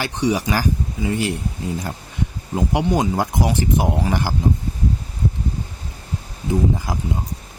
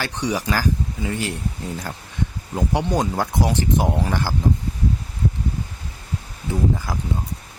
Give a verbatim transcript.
ไอเผือกนะนี่พี่นี่นะครับหลวงพ่อหม่นวัดคลองสิบสองนะครับเนาะดูนะครับเนาะ